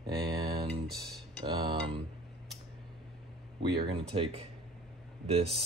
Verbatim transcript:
and um, we are going to take this